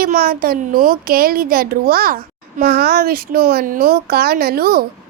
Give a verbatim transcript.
ಈ ಮಾತನ್ನು ಕೇಳಿದ ಧ್ರುವ ಮಹಾವಿಷ್ಣುವನ್ನು ಕಾಣಲು